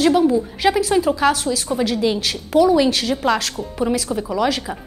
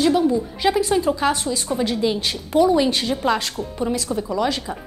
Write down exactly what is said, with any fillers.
de bambu. Já pensou em trocar a sua escova de dente poluente de plástico por uma escova ecológica?